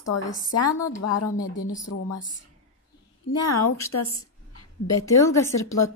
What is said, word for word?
stovi seno dvaro medinis rūmas. Neaukštas, bet ilgas ir platus.